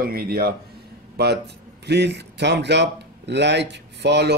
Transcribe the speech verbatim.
media. But please thumbs up, like, follow.